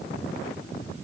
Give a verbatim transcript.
(no speech)